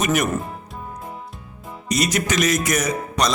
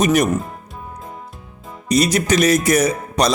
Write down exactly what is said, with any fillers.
കുഞ്ഞും ഈജിപ്തിലേക്ക് പല